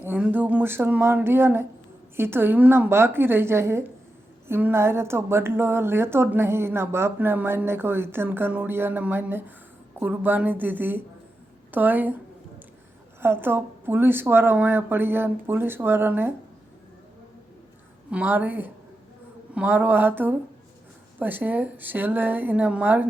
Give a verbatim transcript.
हिंदू मुसलमान रह्या ने એ તો એમના બાકી રહી જાય એમના હારે તો બદલો લેતો જ નહીં એના બાપને મારી નાખ્યો હિતન કનોડિયાને મારીને કુરબાની દીધી તો આ તો પોલીસવાળા અહીંયા પડી જાય પોલીસવાળાને મારી મારવા હતું પછી છેલ્લે એને મારી